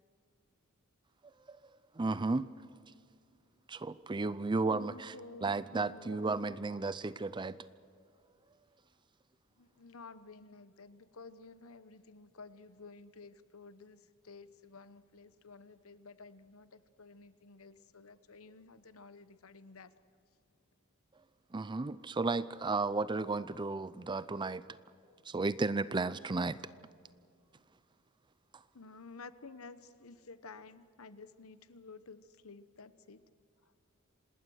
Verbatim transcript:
Mm-hmm. So you you are ma- like that. You are maintaining the secret, right? Not being like that because you know everything because you're going to explore the states one place to another place, but I do not explore anything else, so that's why you have the knowledge regarding that. Mm-hmm. So like, uh, what are you going to do the tonight? So is there any plans tonight? Mm, nothing else. It's the time. I just need to go to sleep. That's it.